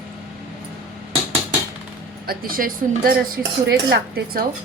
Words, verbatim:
अतिशय सुंदर अशी सुरेख लागते चव.